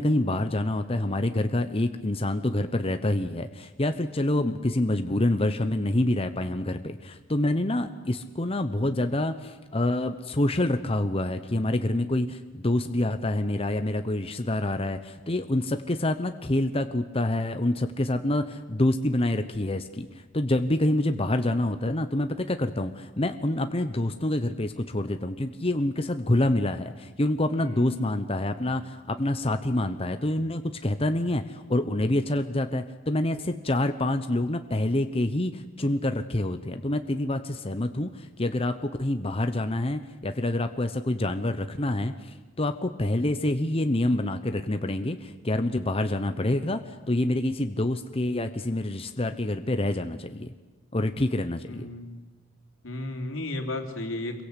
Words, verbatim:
कहीं बाहर जाना होता है, हमारे घर का एक इंसान तो घर पर रहता ही है, या फिर चलो किसी मजबूरन वर्ष हमें नहीं भी रह पाए हम घर पे, तो मैंने ना इसको ना बहुत ज़्यादा सोशल रखा हुआ है कि हमारे घर में कोई दोस्त भी आता है मेरा या मेरा कोई रिश्तेदार आ रहा है तो ये उन सब के साथ ना खेलता कूदता है, उन सब के साथ ना दोस्ती बनाए रखी है इसकी। तो जब भी कहीं मुझे बाहर जाना होता है ना तो मैं पता क्या करता हूँ, मैं उन अपने दोस्तों के घर पे इसको छोड़ देता हूँ, क्योंकि ये उनके साथ घुला मिला है, ये उनको अपना दोस्त मानता है, अपना अपना साथी मानता है, तो उन्हें कुछ कहता नहीं है और उन्हें भी अच्छा लग जाता है। तो मैंने ऐसे चार पाँच लोग ना पहले के ही चुन कर रखे होते हैं। तो मैं तेरी बात से सहमत हूँ कि अगर आपको कहीं बाहर जाना है या फिर अगर आपको ऐसा कोई जानवर रखना है तो आपको पहले से ही ये नियम बना के रखने पड़ेंगे कि यार मुझे बाहर जाना पड़ेगा तो ये मेरे किसी दोस्त के या किसी मेरे रिश्तेदार के घर पे रह जाना चाहिए और ठीक रहना चाहिए। हम्म नहीं, ये बात सही है। ये